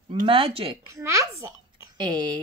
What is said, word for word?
Magic. Magic. A.